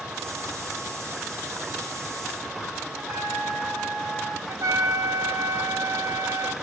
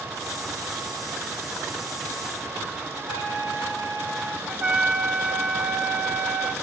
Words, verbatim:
(no speech)